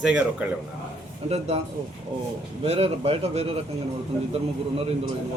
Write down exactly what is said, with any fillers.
విజయ్ గారు ఒక్కళ్ళే ఉన్నారు అంటే దా వేరే బయట వేరే రకంగా పడుతుంది, ఇద్దరు ముగ్గురు ఉన్నారు ఇందులో.